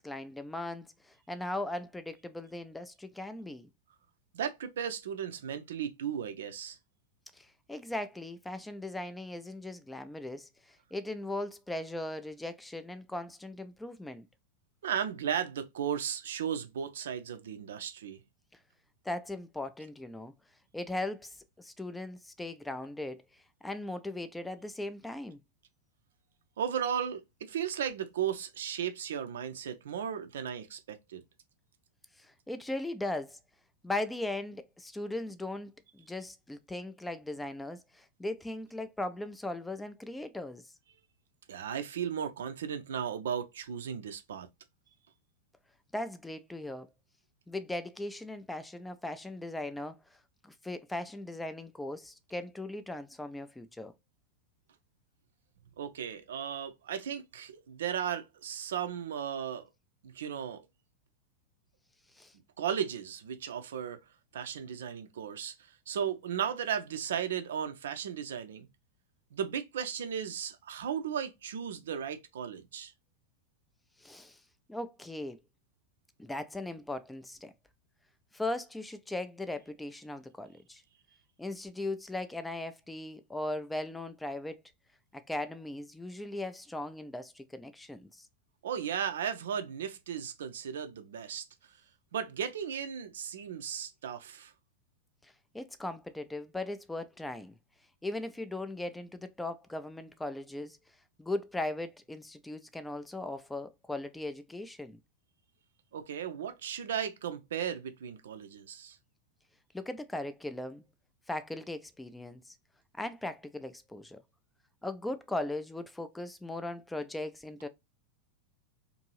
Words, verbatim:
client demands, and how unpredictable the industry can be. That prepares students mentally too, I guess. Exactly, fashion designing isn't just glamorous, it involves pressure, rejection, and constant improvement. I'm glad the course shows both sides of the industry. That's important, you know. It helps students stay grounded and motivated at the same time. Overall, it feels like the course shapes your mindset more than I expected. It really does. By the end, students don't just think like designers, they think like problem solvers and creators. Yeah, I feel more confident now about choosing this path. That's great to hear. With dedication and passion, a fashion designer fa- fashion designing course can truly transform your future. Okay, uh, I think there are some, uh, you know, colleges which offer fashion designing course. So now that I've decided on fashion designing, the big question is how do I choose the right college? Okay, that's an important step. First, you should check the reputation of the college. Institutes like N I F T or well known private academies usually have strong industry connections. Oh yeah, I have heard N I F T is considered the best, but getting in seems tough. It's competitive, but it's worth trying. Even if you don't get into the top government colleges, good private institutes can also offer quality education. Okay, what should I compare between colleges? Look at the curriculum, faculty experience, and practical exposure. A good college would focus more on projects, inter-